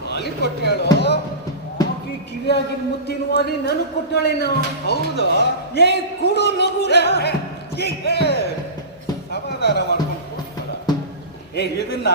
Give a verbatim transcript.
ಮಾಲಿ ಕೊಟ್ಟಾಳೋ? ಆಕೆ ಕಿವಿಯಾಗಿನ ಮುತ್ತಿನ ಮಾಲಿ ನನಗೆ ಕೊಟ್ಟಾಳೇನೋ? ಹೌದಾ? ಏ ಕೊಡು ಲಘು, ಸಮಾಧಾನ ಮಾಡ್ಕೊಂಡು ಕೊಡ್ತಾಳ. ಏ ಇದನ್ನ